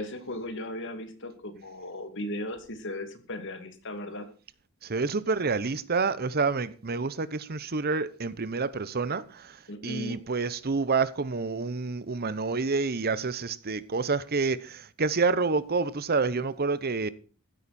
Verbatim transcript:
Ese juego yo había visto como videos y se ve súper realista, ¿verdad? Se ve súper realista, o sea, me, me gusta que es un shooter en primera persona y Ujú. pues tú vas como un humanoide y haces este cosas que, que hacía Robocop, tú sabes, yo me acuerdo que